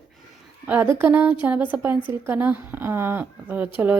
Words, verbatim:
ಅದಕ್ಕನ Channabasappa and ಸಿಲ್ಕನ ಚಲೋ